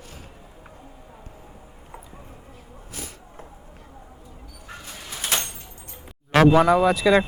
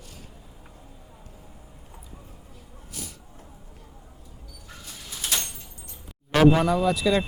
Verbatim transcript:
blog বানাবো আজকের একটা